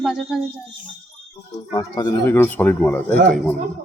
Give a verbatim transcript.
পাঁচটা দিনে হয়ে গেল সলিড মারা যায় তাই মনে হয়।